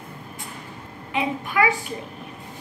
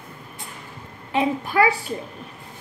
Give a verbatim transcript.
and parsley.